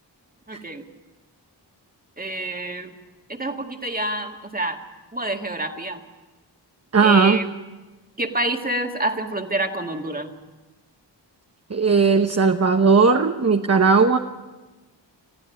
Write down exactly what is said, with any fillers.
Ok. Eh, esta es un poquito ya, o sea, como de geografía. Ah, Eh, ¿qué países hacen frontera con Honduras? El Salvador, Nicaragua.